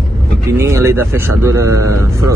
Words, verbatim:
Empininha ali da fechadura